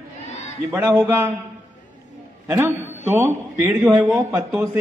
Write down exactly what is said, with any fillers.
ये बड़ा होगा, है ना। तो पेड़ जो है वो पत्तों से